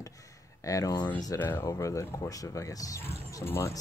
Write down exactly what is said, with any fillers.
add-ons that uh, over the course of, I guess, some months.